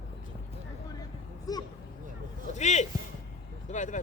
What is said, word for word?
Матвій! Давай, давай.